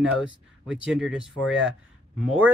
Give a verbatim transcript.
diagnosed with gender dysphoria more